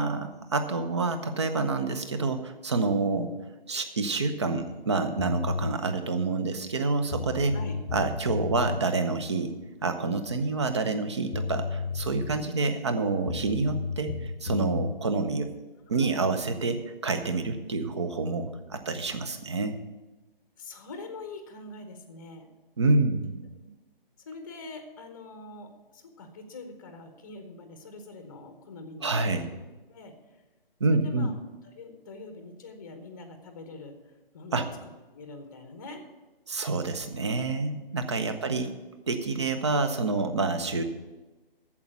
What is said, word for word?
あ、あとは、例えばなんですけど、その、しいっしゅうかん、まあ、なのかかんあると思うんですけど、そこで、はい。あ、今日は誰の日、あ、この次は誰の日とか、そういう感じで、あの、日によって、その、好みに合わせて変えてみるっていう方法もあったりしますね。それもいい考えですね。うん。それで、あの、そっか、月曜日から金曜日までそれぞれの好みのもはい。のを決めて、うんうそれで、まあ、ん。どゆ土曜日、日曜日はみんなが食べれるものを作ってあ、あげるみたいなね。そうですね。なんかやっぱり、できれば、その、まあ、週